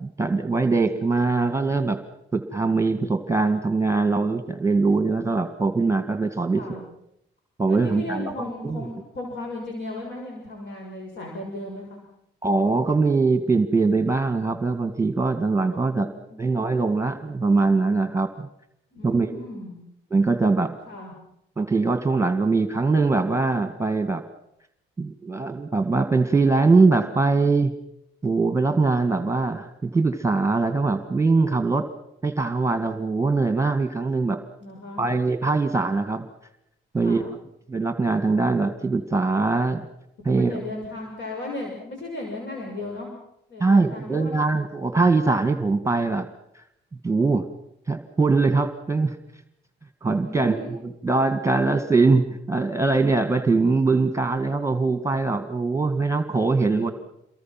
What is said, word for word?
จัดไว้เด็กมาก็เริ่มแบบฝึกทำมีประสบการณ์ทำงานเรารู้จักเรียนรู้แล้วก็แบบโตขึ้นมาก็ไปสอนพิเศษค่ะพอเริ่มทำงานเราก็คงคงคงความเป็นเอนจิเนียร์ไว้ไหมยังทำงานในสายเดิมๆไหมคะอ๋อก็มีเปลี่ยนเปลี่ยนไปบ้างครับแล้วบางทีก็หลังๆก็จะได้น้อยลงละประมาณนั้นนะครับอืก็มีมมันก็จะแบบค่ะบางทีก็ช่วงหลังก็มีครั้งหนึ่งแบบว่าไปแบบว่าแบบว่าเป็นฟรีแลนซ์แบบไปโอ้โหไปรับงานแบบว่าเป็นที่ปรึกษาอะไรต้องแบบวิ่งขับรถไปต่างจังหวัดอะโอ้โหเหนื่อยมากมีครั้งหนึ่งแบบนะคะไปภาคอีสานนะครับไปค่ะไปรับงานทางด้านแบบที่ปรึกษาให้มันเหนื่อยเดินทางไกลว่าเหนื่อยไม่ใช่เหนื่อยเรื่องงานอย่างเดียวเนาะเหนื่อยใช่เดินทางด้วยเดินทางโอ้ภาคอีสานนี่ผมไปแบบโอ้โหแทบพรุนเลยครับตั้ง ขอนแก่นดอนกาฬสินธุ์อะอะไรเนี่ยไปถึงบึงกาฬเลยครับโอ้โหไปแบบโอ้โหแม่น้ำโขงเห็นหมด